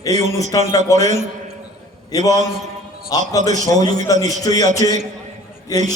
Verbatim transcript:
এই অনুষ্ঠানটা করেন এবং আপনাদের সহযোগিতা নিশ্চয়ই আছে। এই